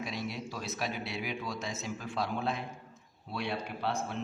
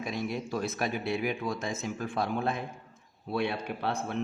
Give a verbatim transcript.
करेंगे तो इसका जो डेरिवेटिव होता है सिंपल फार्मूला है वो ये आपके पास वन